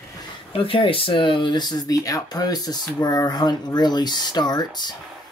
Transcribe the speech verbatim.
Okay, so this is the outpost. This is where our hunt really starts.